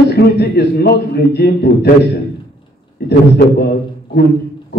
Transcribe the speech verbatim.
Security is not regime protection. It is about good